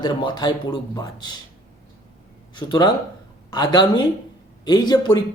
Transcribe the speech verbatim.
তাদের মাথায় পড়ুক বাজ। সুতরাং আগামী এই যে পরীক্ষা